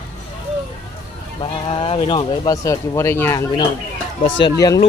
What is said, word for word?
บ้าพี่น้องเอ้ยบ่เสิร์ฟอยู่บ่ได้ย่างพี่น้องบ่เสิร์ฟเลี้ยงลูก